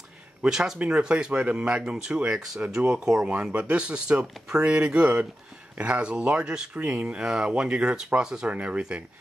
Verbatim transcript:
which has been replaced by the Magnum two X, a dual core one, but this is still pretty good. It has a larger screen, uh, one gigahertz processor and everything.